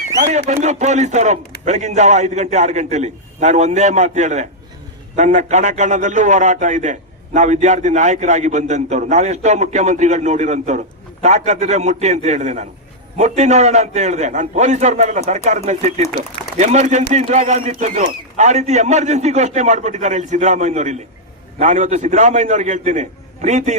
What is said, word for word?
ನನಗೆ ಬಂದ್ರು ಪೊಲೀಸರು ಬೆಳಗಿನ ಜಾವ ಐದು ಗಂಟೆ ಆರು ಗಂಟೆಲಿ. ನಾನು ಒಂದೇ ಮಾತು ಹೇಳಿದೆ, ನನ್ನ ಕಣ ಕಣದಲ್ಲೂ ಹೋರಾಟ ಇದೆ. ನಾವು ವಿದ್ಯಾರ್ಥಿ ನಾಯಕರಾಗಿ ಬಂದಂತವ್ರು, ನಾವೆಷ್ಟೋ ಮುಖ್ಯಮಂತ್ರಿಗಳು ನೋಡಿರೋಂಥವ್ರು. ತಾಕತ್ತಿದ್ರೆ ಮುಟ್ಟಿ ಅಂತ ಹೇಳಿದೆ, ನಾನು ಮುಟ್ಟಿ ನೋಡೋಣ ಅಂತ ಹೇಳಿದೆ. ನಾನು ಪೊಲೀಸರ ಮೇಲೆಲ್ಲ ಸರ್ಕಾರದ ಮೇಲೆ ಸಿಟ್ಟಿತ್ತು. ಎಮರ್ಜೆನ್ಸಿ ಇಂದಿರಾ ಗಾಂಧಿ ತಂದ್ರು, ಆ ರೀತಿ ಎಮರ್ಜೆನ್ಸಿ ಘೋಷಣೆ ಮಾಡ್ಬಿಟ್ಟಿದ್ದಾರೆ ಇಲ್ಲಿ ಸಿದ್ದರಾಮಯ್ಯನವರು. ಇಲ್ಲಿ ನಾನಿವತ್ತು ಸಿದ್ದರಾಮಯ್ಯನವ್ರಿಗೆ ಹೇಳ್ತೀನಿ, ಪ್ರೀತಿ